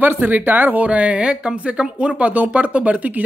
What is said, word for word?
retire हो रहे हैं, कम से कम उन पदों पर तो भर्ती की